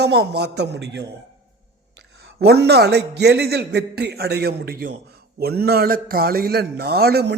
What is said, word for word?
மாற்ற முடியும். ஒன்னால எளிதில் வெற்றி அடைய முடியும். ஒன்னால காலையில் நாலு மணி